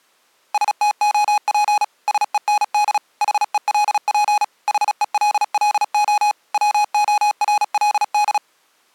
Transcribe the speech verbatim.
(no speech)